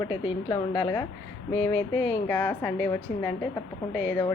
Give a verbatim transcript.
ఒకటి అయితే ఇంట్లో ఉండాలిగా. మేమైతే ఇంకా సండే వచ్చిందంటే తప్పకుండా ఏదో